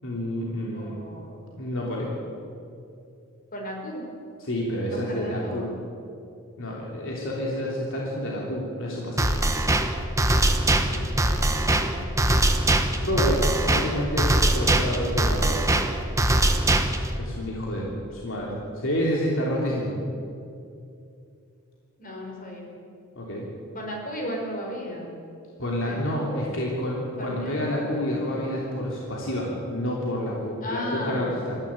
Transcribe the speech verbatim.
Mm, no, Nápoles. Sí, pero esa es la Q. No, eso, esas están son de la Q, no es sopa seca. Todo eso, básicamente eso es lo que está representado acá. Es un hijo de su madre. Sí, sí, sí, está rotísimo. Ok. Con la, no, es que con, cuando pega la Q y roba vida es por su pasiva, no por la Q. La Q para representar.